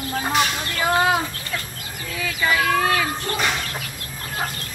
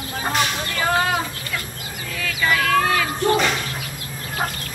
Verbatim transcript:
Manok, Rudy, oh. Sige, kain.